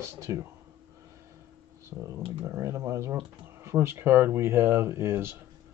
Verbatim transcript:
two. So let me get my randomizer up. First card we have is